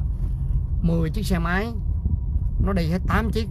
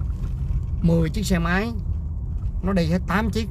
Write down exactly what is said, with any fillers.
mười chiếc xe máy nó đi hết tám chiếc